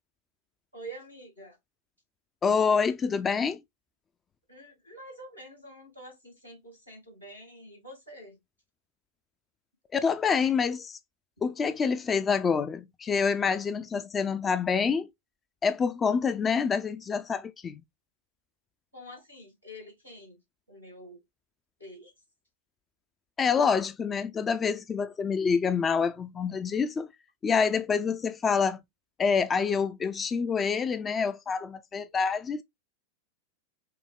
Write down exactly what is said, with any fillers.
Oi, amiga. Oi, tudo bem? Hum, Mais ou menos, eu não tô assim cem por cento bem. E você? Eu tô bem, mas o que é que ele fez agora? Porque eu imagino que se você não tá bem, é por conta, né, da gente já sabe quem. Como assim? Ele quem? O meu ex? É lógico, né? Toda vez que você me liga mal é por conta disso, e aí depois você fala, é, aí eu, eu xingo ele, né? Eu falo umas verdades,